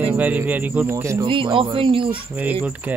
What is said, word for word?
Very very good. We often use very good care.